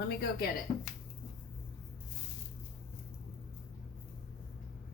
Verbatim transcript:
Let me go get it.